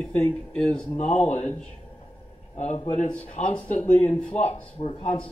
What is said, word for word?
think is knowledge, uh, but it's constantly in flux. We're constantly